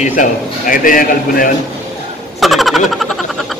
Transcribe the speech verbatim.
Isa oh. Nakita niya yung kalbo na yun?